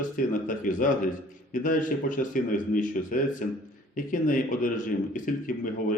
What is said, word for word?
частинах та фізагрізь, і далі по частинах знищується ецин, який неї одержимий. І скільки ми говоримо